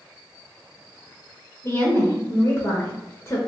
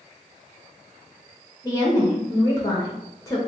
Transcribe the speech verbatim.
The enemy, in reply, took